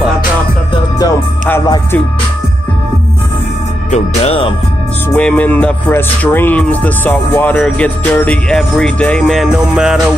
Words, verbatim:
I like to go dumb. Swim in the fresh streams. The salt water gets dirty every day, man, no matter